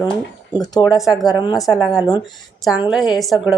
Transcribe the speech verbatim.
थोडासा गरम मसाला घालून चांगलं हे सगळं